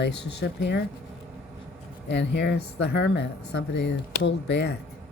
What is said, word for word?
relationship here. And here's the Hermit. Somebody pulled back.